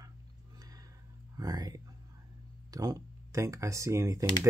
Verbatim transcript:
All right, don't think I see anything there.